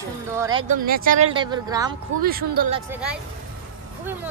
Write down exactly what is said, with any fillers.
সুন্দর, একদম ন্যাচারাল টাইপের গ্রাম, খুবই সুন্দর লাগছে গাইস, খুবই